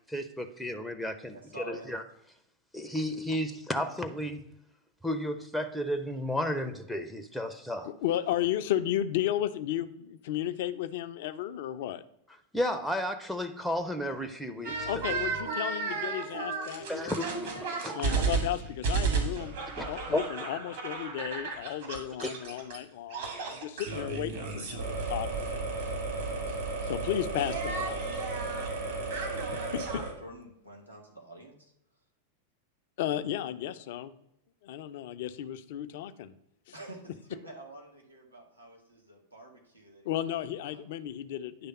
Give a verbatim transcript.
Facebook feed, or maybe I can get it here. He he's absolutely who you expected and wanted him to be. He's just uh, well. Are you so? Do you deal with? Do you communicate with him ever, or what? Yeah, I actually call him every few weeks. Okay, would you tell him to get his ass back on Clubhouse, because I have a room open almost every day, all day long and all night long. I'm just sitting there waiting for him to talk. So please pass that on. Jordan went down to the audience? Uh, yeah, I guess so. I don't know. I guess he was through talking. I wanted to hear about how this is a barbecue. Well, no, he, I, maybe he did it.